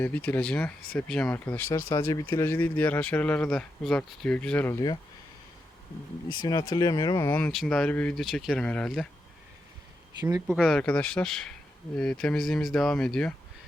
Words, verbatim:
bit ilacını sepeceğim arkadaşlar. Sadece bit ilacı değil, diğer haşereleri de uzak tutuyor. Güzel oluyor. İsmini hatırlayamıyorum ama onun için de ayrı bir video çekerim herhalde. Şimdilik bu kadar arkadaşlar. E, temizliğimiz devam ediyor.